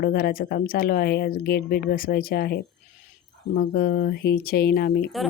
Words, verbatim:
घराचं काम चालू आहे. आज गेट बीट बसवायचे आहे. मग ही चेन आम्ही